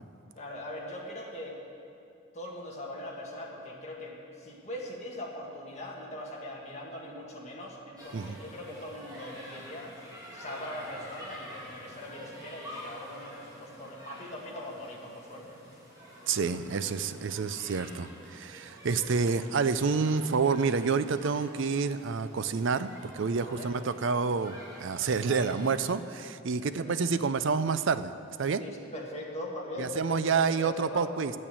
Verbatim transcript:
Claro, a ver, yo creo que todo el mundo se va a poner a pensar, porque creo que si puedes, si tienes la oportunidad, no te vas a quedar mirando, ni mucho menos. Entonces, yo creo que todo el mundo que día sabrá la persona y se lo que Dios quiere, y pues por el matiz lo por bonito, por suerte. Sí, eso es, eso es cierto. Este, Alex, un favor, mira, yo ahorita tengo que ir a cocinar, porque hoy día justo me ha tocado hacer el almuerzo. ¿Y qué te parece si conversamos más tarde? ¿Está bien? Sí, perfecto. Y hacemos ya ahí otro pop quiz.